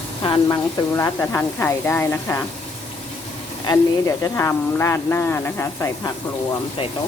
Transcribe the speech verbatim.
ทานมังสวิรัติแต่ทานไข่ได้นะคะอันนี้เดี๋ยวจะทำราดหน้านะคะใส่ผักรวมใส่เต้า